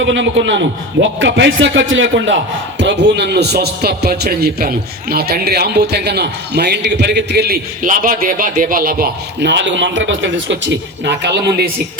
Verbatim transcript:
నమ్ముకున్నాను, ఒక్క పైసా ఖర్చు లేకుండా ప్రభు నన్ను స్వస్థపరచని చెప్పాను. నా తండ్రి ఆంబోతం కన్నా మా ఇంటికి పరిగెత్తుకెళ్ళి లాభా దేబా దేబా లాభా నాలుగు మంత్రపస్తులు తీసుకొచ్చి నా కళ్ళ ముందేసి